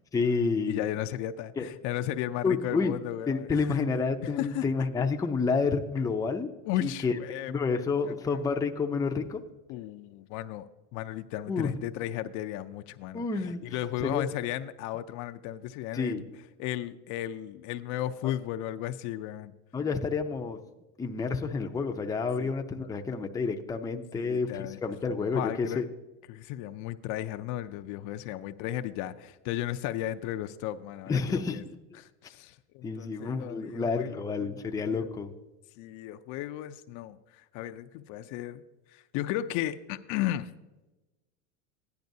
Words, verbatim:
Y ya yo no Sí. sería tan, Que- ya no sería el más Uy, rico del mundo, uy, te, güey. te lo imaginarás, te, te imaginas así como un ladder global Uy, y que güey. dependiendo de eso sos más rico o menos rico. Uh, mano, mano, literalmente la Uy, gente tryhardearía mucho, mano. Y uy, los juegos seguro. avanzarían a otro, mano, literalmente serían el, Sí. el, el, el nuevo Ah, fútbol o algo así, weón. no, ya estaríamos inmersos en el juego, o sea, ya habría una Sí, tecnología que nos mete sí, directamente físicamente al literalmente. juego, yo Joder, qué creo, sé. creo que sería muy tryhard, ¿no? Los videojuegos serían muy tryhard y ya, ya yo no estaría dentro de los top, mano, ahora que lo pienso. Sí, sí, Entonces, no, un ladder videojuegos. global, sería Video, loco. sí, videojuegos, no. A ver, ¿qué puede hacer? Yo creo que